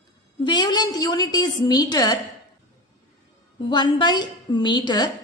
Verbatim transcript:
Wavelength unit is meter. one by meter.